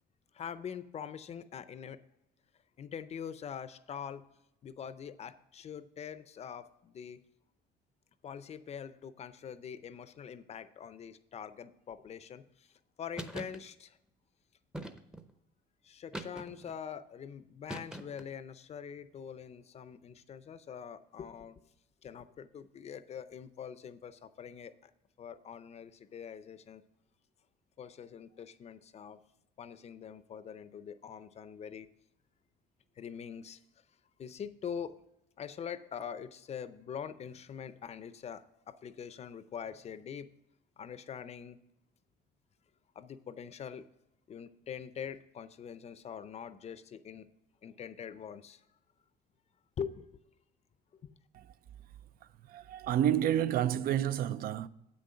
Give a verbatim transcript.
have been promising uh, in incentives uh, stall because the acceptance of the policy failed to consider the emotional impact on the target population. For instance, sections uh, bans were a necessary tool in some instances uh, uh, can appear to create uh, impulse impulse suffering uh, for ordinary citizens forces investments of punishing them further into the arms and very remains. We seek to isolate uh, it's a blunt instrument and its uh, application requires a deep understanding of the potential intended consequences or not just the in, intended ones. Unintended consequences are the